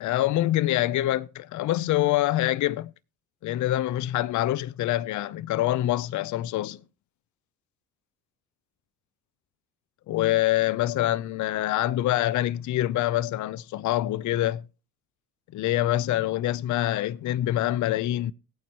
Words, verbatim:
أو ممكن يعجبك، بص هو هيعجبك، لأن ده مفيش حد معلوش اختلاف يعني، كروان مصر عصام صوصة. ومثلا عنده بقى أغاني كتير بقى، مثلا عن الصحاب وكده، اللي هي مثلا أغنية اسمها اتنين بمقام ملايين.